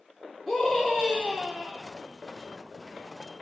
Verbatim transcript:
(no speech)